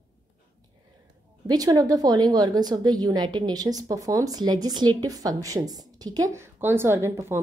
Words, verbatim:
Which one of the following organs of the United Nations performs legislative functions? ठीक है, कौन सा organ perform